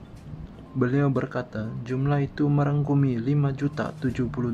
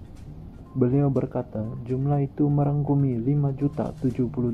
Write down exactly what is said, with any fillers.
Beliau berkata, jumlah itu merangkumi lima juta tujuh puluh